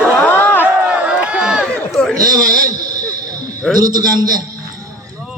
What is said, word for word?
এ ভাই দ্রুত গান দে।